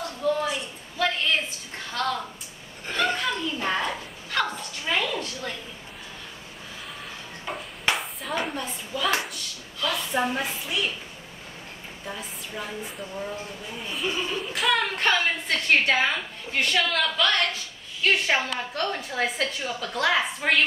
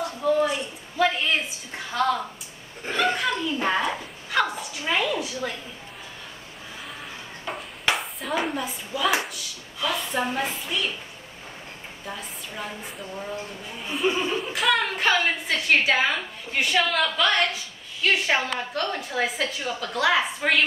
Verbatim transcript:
Oh, Lloyd, what is to come? How come he mad? How strangely. Some must watch, while some must sleep. Thus runs the world away. Come, come and sit you down. You shall not budge. You shall not go until I set you up a glass where you